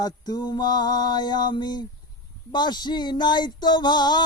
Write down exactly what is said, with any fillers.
তোমায় আমি বাসি নাই তো ভাই।